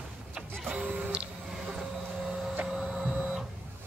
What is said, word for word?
(no speech)